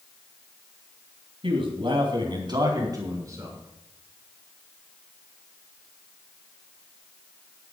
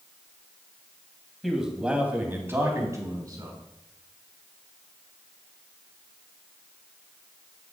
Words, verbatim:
He was laughing and talking to himself.